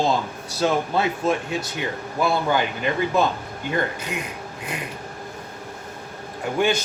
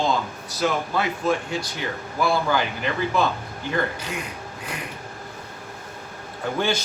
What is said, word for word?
long. So my foot hits here while I'm riding, and every bump, you hear it. I wish